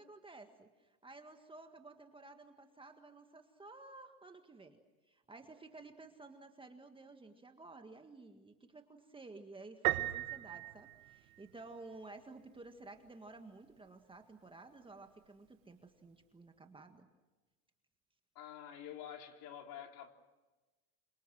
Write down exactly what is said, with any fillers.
que acontece? Aí lançou, acabou a temporada no passado, vai lançar só ano que vem. Aí você fica ali pensando na série, meu Deus, gente, e agora? E aí? O que, que vai acontecer? E aí fica nessa ansiedade, sabe? Então, essa ruptura, será que demora muito pra lançar temporadas ou ela fica muito tempo assim, tipo, inacabada? Ah, eu acho que ela vai acabar.